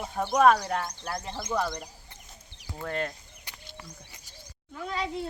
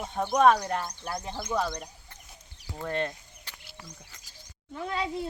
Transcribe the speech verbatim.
હગો આવેરા લાગે હગો આવેરા ઓએ મમ્માજી